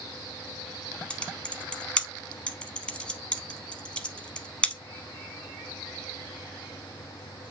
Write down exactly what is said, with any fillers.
(no speech)